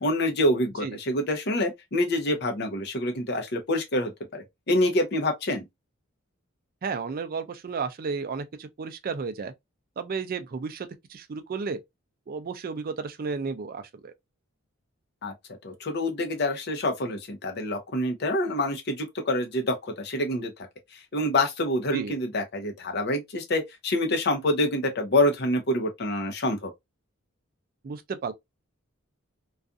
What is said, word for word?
অন্যের যে জি। অভিজ্ঞতা সেগুলো শুনলে নিজের যে ভাবনাগুলো সেগুলো কিন্তু আসলে পরিষ্কার হতে পারে। এই নিয়ে কি আপনি ভাবছেন? হ্যাঁ, অন্যের গল্প শুনলে আসলেই অনেক কিছু পরিষ্কার হয়ে যায়। তবে এই যে ভবিষ্যতে কিছু শুরু করলে অবশ্যই অভিজ্ঞতাটা শুনে নেব আসলে। আচ্ছা, তো ছোট উদ্যোগে যারা আসলে সফল হয়েছেন তাদের লক্ষ্য নির্ধারণ আর মানুষকে যুক্ত করার যে দক্ষতা সেটা কিন্তু থাকে এবং বাস্তব জি। উদাহরণ কিন্তু দেখায় যে ধারাবাহিক চেষ্টায় সীমিত সম্পদেও কিন্তু একটা বড় ধরনের পরিবর্তন আনা সম্ভব। বুঝতে পারলাম।